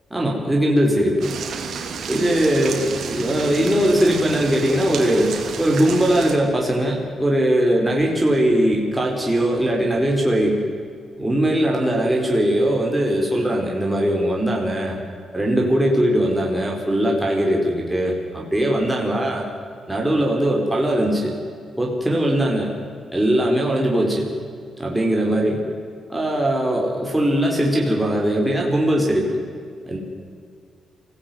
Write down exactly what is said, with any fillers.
ஆமாம், இது கிண்டல் சிரிப்பு. இது இன்னொரு சிரிப்பு என்னன்னு கேட்டிங்கன்னா, ஒரு ஒரு கும்பலாக இருக்கிற பசங்க ஒரு நகைச்சுவை காட்சியோ இல்லாட்டி நகைச்சுவை உண்மையில் நடந்த நகைச்சுவையோ வந்து சொல்கிறாங்க. இந்த மாதிரி அவங்க வந்தாங்க, ரெண்டு கூடை தூக்கிட்டு வந்தாங்க, ஃபுல்லாக காய்கறியை தூக்கிட்டு அப்படியே வந்தாங்களா, நடுவில் வந்து ஒரு பழம் இருந்துச்சு, பொத்துன்னு விழுந்தாங்க, எல்லாமே உடஞ்சி போச்சு அப்படிங்கிற மாதிரி ஃபுல்லாக சிரிச்சிட்டு இருப்பாங்க. அது எப்படின்னா கும்பல் சிரிப்பு.